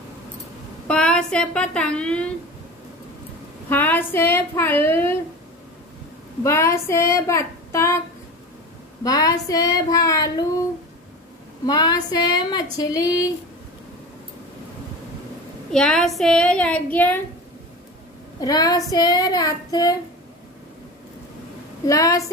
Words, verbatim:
प से पतंग, फ से फल, ब से बत्तख, भ से भालू, म से मछली, य से यज्ञ, र से रथ, ल